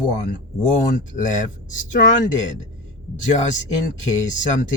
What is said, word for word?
one won't left stranded, just in case something